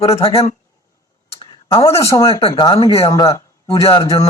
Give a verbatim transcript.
করে থাকেন। আমাদের সময় একটা গান গেয়ে আমরা পূজার জন্য